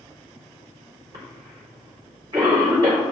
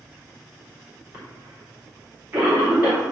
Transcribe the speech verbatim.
(no speech)